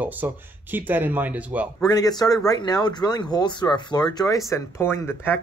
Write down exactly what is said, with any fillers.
So keep that in mind as well. We're gonna get started right now drilling holes through our floor joists and pulling the P E X